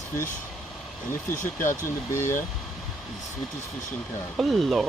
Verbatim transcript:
Fish. Any fish you catch in the bay here is Swedish Fishing Carp. Oh Lord.